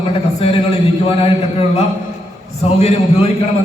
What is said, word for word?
കസേരകൾ ഇരിക്കുവാനായിട്ടൊക്കെയുള്ള സൗകര്യം ഉപയോഗിക്കണം.